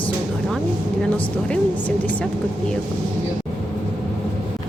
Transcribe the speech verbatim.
сот грамів, дев'яносто гривень сімдесят копійок.